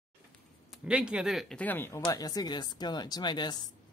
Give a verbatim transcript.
元気が出る絵手紙、おばやすゆきです。今日のいちまいです。